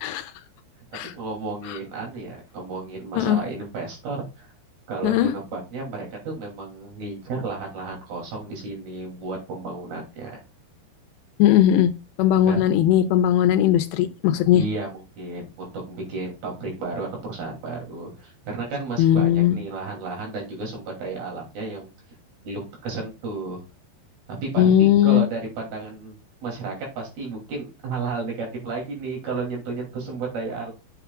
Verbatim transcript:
Tapi ngomongin anu ya, ngomongin masalah Mhm. investor, kalau di Heeh. tempatnya mereka tuh memang ngincer lahan-lahan kosong di sini buat pembangunannya. Mhm mhm. Kan Pembangunan ini, pembangunan industri maksudnya. iya mungkin untuk bikin pabrik baru atau perusahaan baru. Karena kan masih banyak Hmm. nih lahan-lahan dan juga sumber daya alamnya yang belum kesentuh. Tapi pasti kalau Hmm. dari pandangan masyarakat pasti mungkin hal-hal negatif lagi nih kalau nyentuh-nyentuh sumber daya alam.